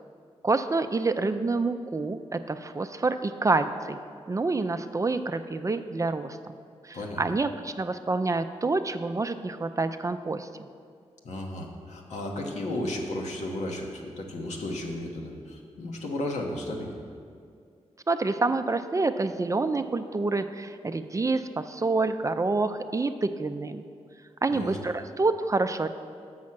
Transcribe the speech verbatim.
Костную или рыбную муку– это фосфор и кальций, ну и настои крапивы для роста. Они Понятно. обычно восполняют то, чего может не хватать в компосте. Ага. А какие овощи проще всего выращивать вот такими устойчивыми методами? Ну, чтобы урожай был стабильный. Смотри, самые простые– это зеленые культуры– редис, фасоль, горох и тыквенные. Они быстро Ясно. растут, хорошо